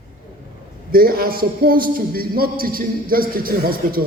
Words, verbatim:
They are supposed to be not teaching, just teaching hospital